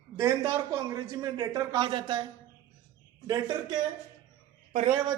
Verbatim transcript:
देनदार को अंग्रेजी में डेटर कहा जाता है। डेटर के पर्यायवाची